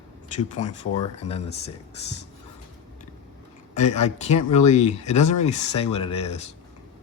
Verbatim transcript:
two point four, and then the six. I, I can't really, it doesn't really say what it is.